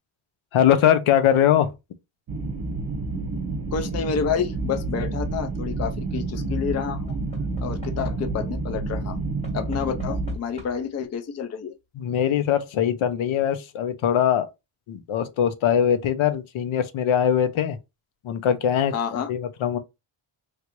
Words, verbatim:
Hello sir, क्या कर रहे हो? कुछ नहीं मेरे भाई, बस बैठा था, थोड़ी कॉफी की चुस्की ले रहा हूँ और किताब के पन्ने पलट रहा हूँ। अपना बताओ, तुम्हारी पढ़ाई लिखाई कैसी चल रही है? मेरी सर सही चल रही है। बस अभी थोड़ा दोस्त दोस्त आए हुए थे, इधर सीनियर्स मेरे आए हुए थे। उनका क्या है, हाँ हाँ। स्टडी मतलब